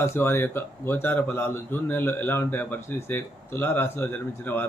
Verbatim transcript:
రాశి వారి యొక్క గోచార ఫలాలు జూన్ నెలలో ఎలా ఉంటాయో పరిశీలిస్తే తులారాశిలో జన్మించిన వారు